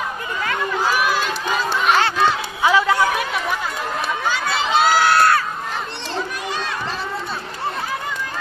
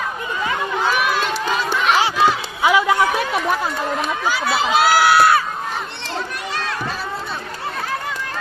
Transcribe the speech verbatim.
Kalau udah nge-flip ke belakang, kalau udah nge-flip ke belakang.